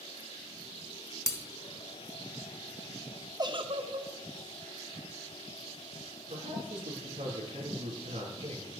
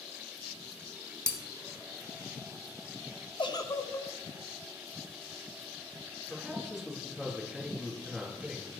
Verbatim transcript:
Perhaps this was because the train moved in our thing.